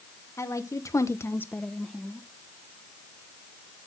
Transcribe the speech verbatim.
I like you twenty times better than him.